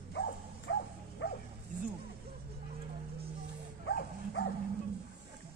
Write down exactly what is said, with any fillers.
Bisous.